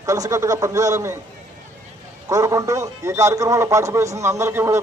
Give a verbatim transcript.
కలిసికట్టుగా పనిచేయాలని కోరుకుంటూ ఈ కార్యక్రమంలో పార్టిసిపేట్ చేసిన అందరికీ